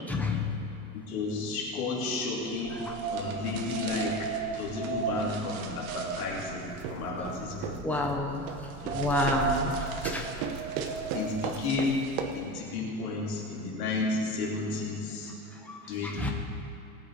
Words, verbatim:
It was called shocking on dating, like it was even banned from advertising, from advertisement. Wow. Wow. It became a tipping point in the nineteen seventies during